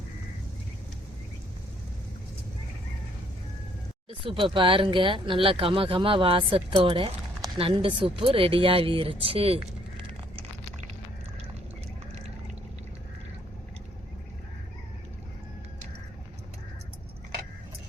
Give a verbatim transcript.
சூப்பை பாருங்க, நல்லா கம கம வாசத்தோட நண்டு சூப்பு ரெடியாகிருச்சு.